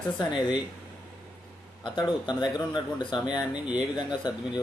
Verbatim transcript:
success అనేది అతడు తన దగ్గర ఉన్నటువంటి సమయాన్ని ఏ విధంగా సద్వినియోగం